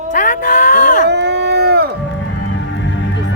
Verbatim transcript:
잘한다.